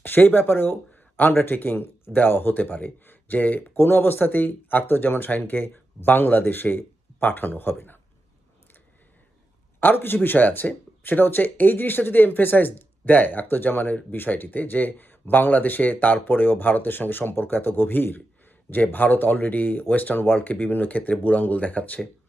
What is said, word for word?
সেই ব্যাপারেও আন্ডারটেকিং দেওয়া হতে পারে যে কোনো অবস্থাতেই আখতারুজ্জামান শাহীনকে বাংলাদেশে পাঠানো হবে না। আরও কিছু বিষয় আছে, সেটা হচ্ছে এই জিনিসটা যদি এমফেসাইজ দেয় আখতারুজ্জামানের বিষয়টিতে যে বাংলাদেশে তারপরেও ভারতের সঙ্গে সম্পর্ক এত গভীর যে ভারত অলরেডি ওয়েস্টার্ন ওয়ার্ল্ডকে বিভিন্ন ক্ষেত্রে বুড়ো আঙুল দেখাচ্ছে,